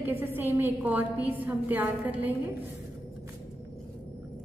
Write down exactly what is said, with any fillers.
तरीके से सेम एक और पीस हम तैयार कर लेंगे।